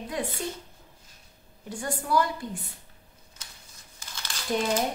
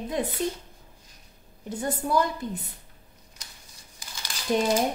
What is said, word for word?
This, see, it is a small piece. Tear